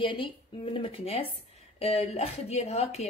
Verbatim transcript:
ديالي من مكناس. الاخ ديالها كي